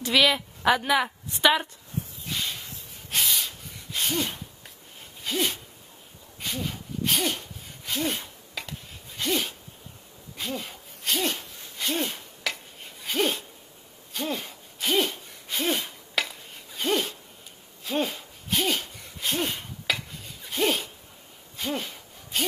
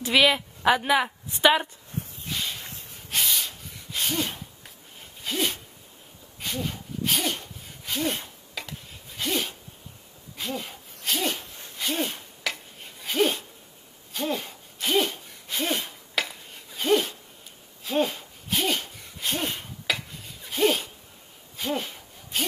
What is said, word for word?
две, одна, старт!